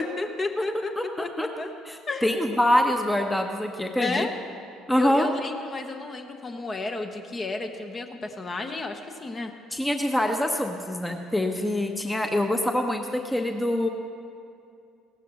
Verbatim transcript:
Tem vários guardados aqui, acredita? É? Uhum. Eu, eu lembro, mas eu não lembro como era ou de que era. Tinha a ver com o personagem? Eu acho que sim, né? Tinha de vários assuntos, né? Teve. Tinha. Eu gostava muito daquele do.